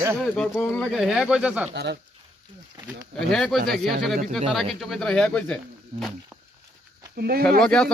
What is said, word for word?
হে কৈছে স্যার হে কৈছে গিয়ে সেটা ভিতরে তারা কি চোখে তারা হে কৈছে